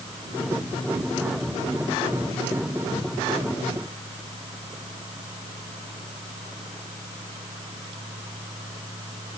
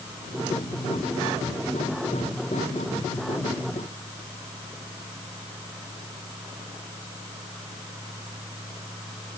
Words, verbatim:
(no speech)